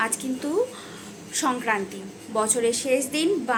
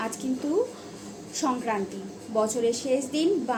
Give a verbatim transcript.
আজ কিন্তু সংক্রান্তি, বছরের শেষ দিন,